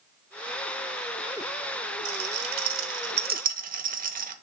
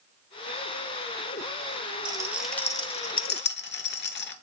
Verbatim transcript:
(no speech)